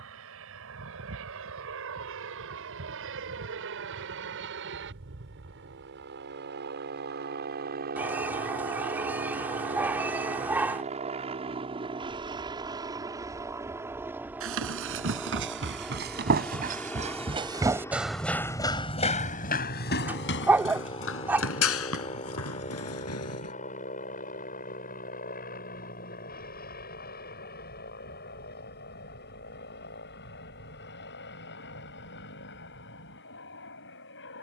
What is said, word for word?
(no speech)